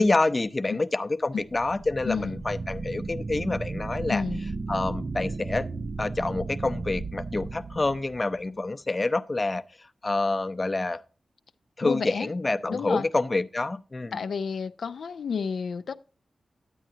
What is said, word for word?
lý do gì thì bạn mới chọn cái công việc đó, cho nên là mình Ừm. hoàn toàn hiểu cái ý mà bạn nói là, Ừm. ờm, bạn sẽ, ờ, chọn một cái công việc mặc dù thấp hơn nhưng mà bạn vẫn sẽ rất là, ờ, gọi là, thư Vui vẻ, giãn và tận đúng hưởng rồi. cái công việc đó. Ừm. Tại vì có nhiều tức